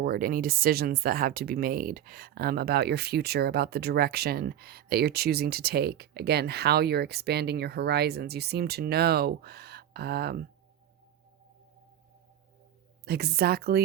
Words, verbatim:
forward, any decisions that have to be made um, about your future, about the direction that you're choosing to take. Again, how you're expanding your horizons. You seem to know um, exactly